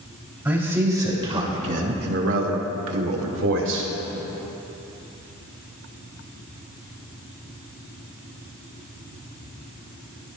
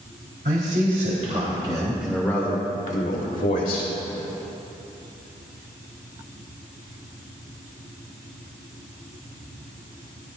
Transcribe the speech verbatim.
"I see," said Tot again, in a rather bewildered voice.